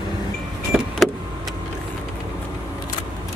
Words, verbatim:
(no speech)